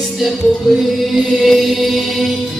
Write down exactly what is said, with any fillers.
Step away.